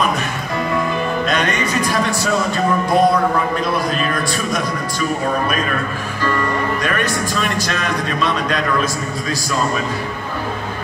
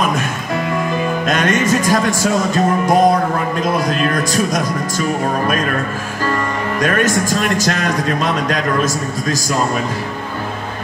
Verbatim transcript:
And if it happened so that you were born around the middle of the year two thousand two or later, there is a tiny chance that your mom and dad are listening to this song when